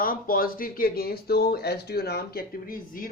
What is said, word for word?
नाम पॉजिटिव के अगेंस्ट तो एस टी ओ नाम की एक्टिविटी जीरो